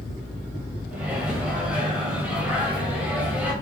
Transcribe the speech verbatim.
(no speech)